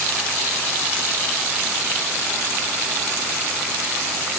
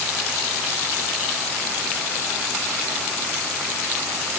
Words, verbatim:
(no speech)